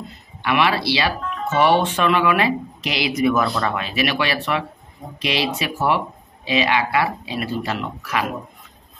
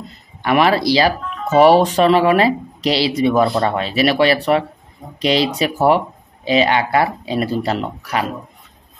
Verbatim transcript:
আমাৰ ইয়াত খ উচ্চাৰণৰ কাৰণে কে এইচ ব্যৱহাৰ কৰা হয় যেনেকৈ ইয়াত চাওক কে এইচ এ খ এ আকাৰ এনে তিনটা ন খান